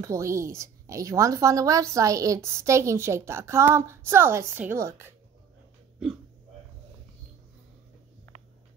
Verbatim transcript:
employees. And if you want to find the website, it's steak and shake dot com. So let's take a look.